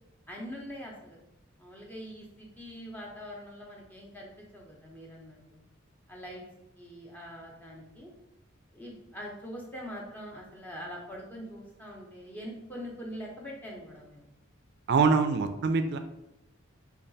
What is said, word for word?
అన్నున్నాయి అసలు. మామూలుగా ఈ సిటీ వాతావరణంలో మనకేం కనిపించవు కదా మీరన్నట్టు. ఆ లైట్స్‌కి ఆహ్, దానికి. ఈ అది చూస్తే మాత్రం అసలు అలా పడుకొని చూస్తా ఉంటే ఎన్ కొన్ని కొన్ని లెక్క పెట్టాను కూడా మేము. అవునవును. మొత్తం ఇట్లా